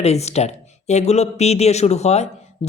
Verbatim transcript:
Register, এগুলো P দিয়ে শুরু হয়।